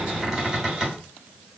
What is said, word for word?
(no speech)